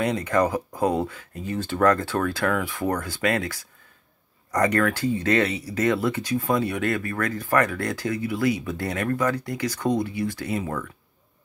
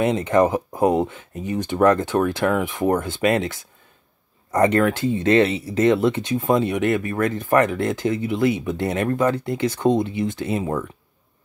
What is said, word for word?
Hispanic household and use derogatory terms for Hispanics, I guarantee you they'll, they'll look at you funny, or they'll be ready to fight, or they'll tell you to leave. But then everybody think it's cool to use the N-word.